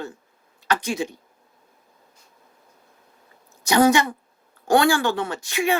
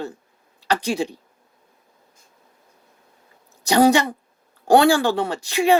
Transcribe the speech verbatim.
악쥐들이 장장 오 년도 넘어 칠 년